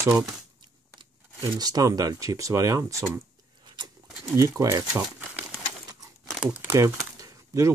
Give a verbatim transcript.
Så en standardchipsvariant som gick att äta. Och eh,